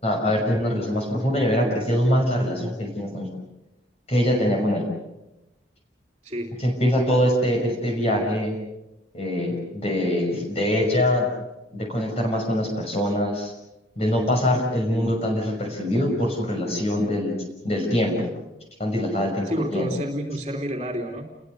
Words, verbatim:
a, haber tenido una relación más profunda y haber apreciado más la relación que él tiene con, que ella tenía con él. Sí. Se empieza todo este, este viaje eh, de, de ella, de conectar más con las personas, de no pasar el mundo tan desapercibido por su relación del, del tiempo, tan dilatada del tiempo. Sí, porque un ser, un ser milenario, ¿no?